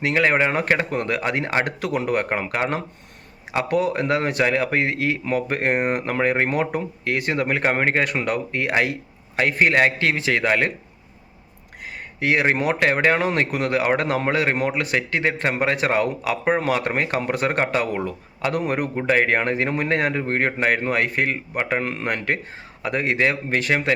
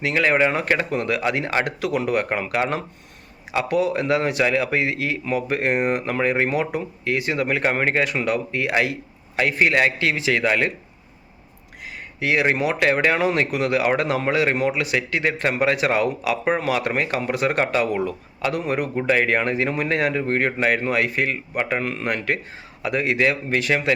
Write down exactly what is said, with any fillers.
നിങ്ങൾ എവിടെയാണോ കിടക്കുന്നത് അതിന് അടുത്ത് കൊണ്ടുവെക്കണം. കാരണം അപ്പോൾ എന്താണെന്ന് വെച്ചാൽ അപ്പോൾ ഈ മൊബൈൽ നമ്മുടെ റിമോട്ടും എ സിയും തമ്മിൽ കമ്മ്യൂണിക്കേഷൻ ഉണ്ടാവും. ഈ ഐ ഐ ഫീൽ ആക്റ്റീവ് ചെയ്താൽ ഈ റിമോട്ട് എവിടെയാണോ നിൽക്കുന്നത് അവിടെ നമ്മൾ റിമോട്ടിൽ സെറ്റ് ചെയ്ത ടെമ്പറേച്ചർ ആവും. അപ്പോൾ മാത്രമേ കംപ്രസർ കട്ടാവുള്ളൂ. അതും ഒരു ഗുഡ് ഐഡിയ ആണ്. ഇതിനു മുന്നേ ഞാനൊരു വീഡിയോ ഇട്ടുണ്ടായിരുന്നു ഐ ഫീൽ ബട്ടൺ എന്നിട്ട്, അത് ഇതേ വിഷയം തന്നെ.